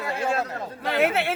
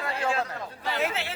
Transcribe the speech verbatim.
না